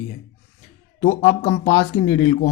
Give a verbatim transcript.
है। तो अब कंपास की नीडल को